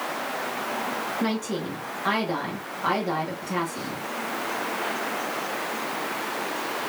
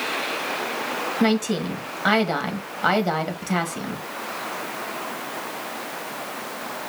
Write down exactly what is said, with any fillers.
nineteen. Iodine. Iodide of potassium.